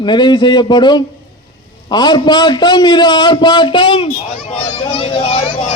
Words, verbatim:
நிறைவு செய்யப்படும். ஆர்ப்பாட்டம் இது ஆர்ப்பாட்டம்.